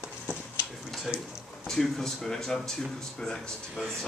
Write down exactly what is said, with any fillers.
if we take two cos squared x, add two cos squared x to both sides.